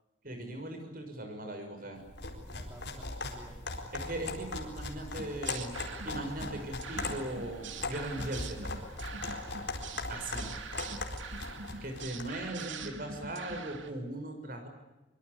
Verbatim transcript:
Que, que llega un helicóptero y te salve, Malayo, porque es que es tipo, imagínate, imagínate que es tipo Guerra Mundial Z. Así. Que te muerden, te pasa algo, pum, uno trata.